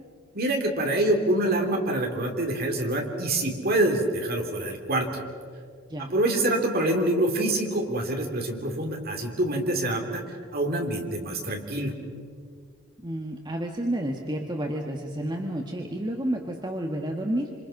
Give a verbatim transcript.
Mira que para ello pon una alarma para recordarte dejar el celular y si puedes, dejarlo fuera del cuarto. Ya. Aprovecha ese rato para leer un libro físico o hacer respiración profunda, así tu mente se adapta a un ambiente más tranquilo. Mm, a veces me despierto varias veces en la noche y luego me cuesta volver a dormir.